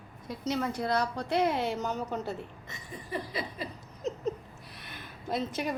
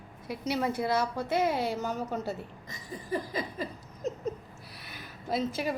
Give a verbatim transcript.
చట్నీ మంచిగా రాకపోతే మా అమ్మకు ఉంటుంది మంచిగా